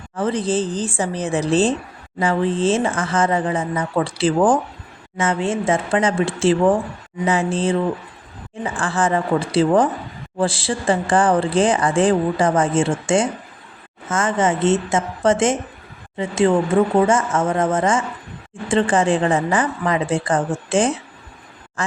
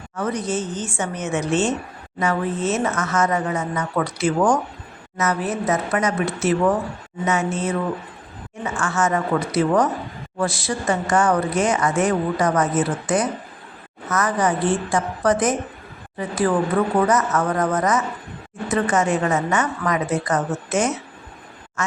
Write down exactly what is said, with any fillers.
ಅವರಿಗೆ ಈ ಸಮಯದಲ್ಲಿ ನಾವು ಏನು ಆಹಾರಗಳನ್ನು ಕೊಡ್ತೀವೋ, ನಾವೇನು ದರ್ಪಣ ಬಿಡ್ತೀವೋ, ಅನ್ನ ನೀರು ಏನು ಆಹಾರ ಕೊಡ್ತೀವೋ ವರ್ಷದ ತನಕ ಅವ್ರಿಗೆ ಅದೇ ಊಟವಾಗಿರುತ್ತೆ. ಹಾಗಾಗಿ ತಪ್ಪದೆ ಪ್ರತಿಯೊಬ್ಬರು ಕೂಡ ಅವರವರ ಪಿತೃ ಕಾರ್ಯಗಳನ್ನು ಮಾಡಬೇಕಾಗುತ್ತೆ.